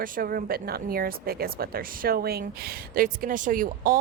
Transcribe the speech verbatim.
showroom, but not near as big as what they're showing. It's going to show you all